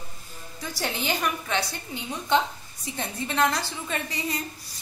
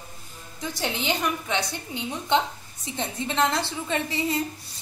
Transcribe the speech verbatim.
तो चलिए हम क्रशड नींबू का शिकंजी बनाना शुरू करते हैं।